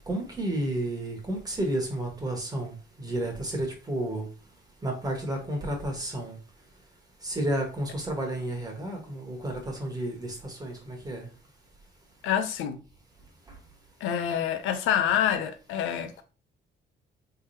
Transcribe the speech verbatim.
Como que, como que seria assim, uma atuação direta? Seria tipo na parte da contratação? Seria como se fosse trabalhar em R H como- ou contratação de licitações? Como é que é? É assim, é, essa área é